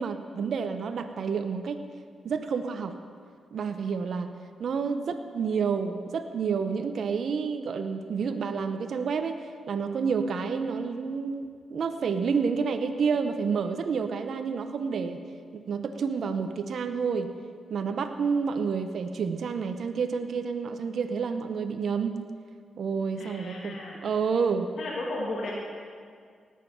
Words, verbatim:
Mà vấn đề là nó đặt tài liệu một cách rất không khoa học. Bà phải hiểu là nó rất nhiều, rất nhiều những cái gọi là, ví dụ bà làm một cái trang web ấy, là nó có nhiều cái nó nó phải link đến cái này cái kia, mà phải mở rất nhiều cái ra, nhưng nó không để nó tập trung vào một cái trang thôi, mà nó bắt mọi người phải chuyển trang này trang kia trang kia trang nọ trang kia, thế là mọi người bị nhầm. Ôi xong rồi cuối cùng ờ Thế là cuối cùng vụ đấy